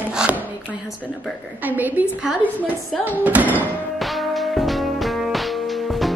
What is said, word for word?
I'm gonna make my husband a burger. I made these patties myself.